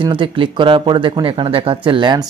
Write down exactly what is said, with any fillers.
চিহ্নতে click করার পরে দেখুন এখানে দেখা যাচ্ছে ল্যান্ড